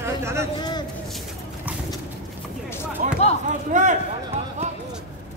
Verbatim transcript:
Allez, allez.